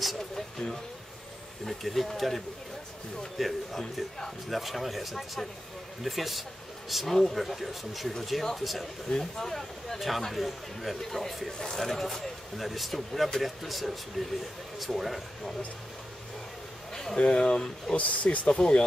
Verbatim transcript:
Mm. Det är mycket rikare i boken. Mm. Det är det ju alltid. Mm. Så därför ska man helst inte se det. Men det finns små böcker som Jules och Jim till exempel mm. kan bli en väldigt bra film. Men när det är stora berättelser så blir det svårare. Ja. Ehm, och sista frågan.